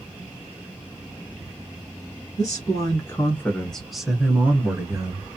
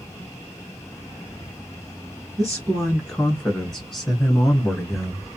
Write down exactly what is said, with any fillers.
This blind confidence set him onward again,